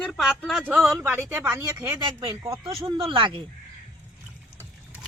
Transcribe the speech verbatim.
পাতলা ঝোল বাড়িতে বানিয়ে খেয়ে দেখবেন কত সুন্দর লাগে।